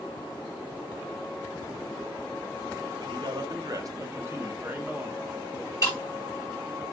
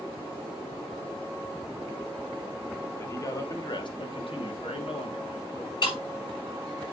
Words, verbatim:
He got up and dressed and continued praying along.